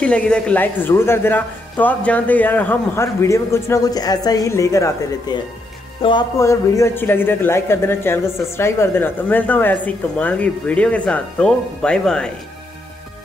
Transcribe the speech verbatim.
लगी तो एक लाइक ज़रूर कर देना। तो आप जानते हो यार हम हर वीडियो में कुछ ना कुछ ऐसा ही लेकर आते रहते हैं। तो आपको अगर वीडियो अच्छी लगी तो एक लाइक कर देना, चैनल को सब्सक्राइब कर देना। तो मिलता हूँ ऐसी कमाल की वीडियो के साथ। तो बाय बाय।